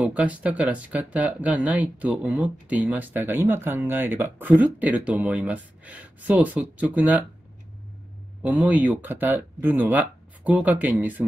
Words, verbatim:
犯したから仕方がないと思っていましたが、今考えれば狂ってると思います。そう率直な思いを語るのは、福岡県に住む